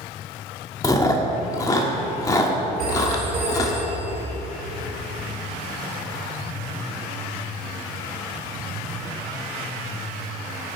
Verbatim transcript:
(no speech)